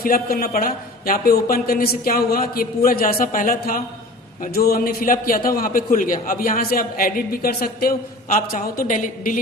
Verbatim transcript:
Fill up करना पड़ा। यहाँ पे ओपन करने से क्या हुआ कि पूरा जैसा पहला था जो हमने फिलअप किया था वहाँ पे खुल गया। अब यहाँ से आप एडिट भी कर सकते हो, आप चाहो तो डिलीट